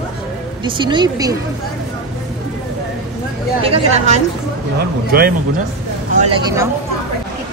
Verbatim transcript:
diecinueve. Hindi ka ganahan? Ganahan mo. Dry mo guna? Oo, lagi no.